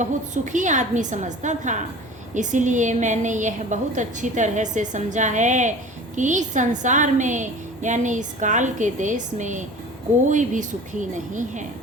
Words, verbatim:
बहुत सुखी आदमी समझता था। इसलिए मैंने यह बहुत अच्छी तरह से समझा है कि इस संसार में यानी इस काल के देश में कोई भी सुखी नहीं है।